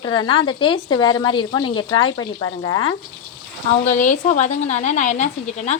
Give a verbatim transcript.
போட்டுறேன்னா அந்த டேஸ்ட்டு வேறு மாதிரி இருக்கும். நீங்கள் ட்ரை பண்ணி பாருங்கள். அவங்க லேசாக வதங்கினானே நான் என்ன செஞ்சிட்டேன்னா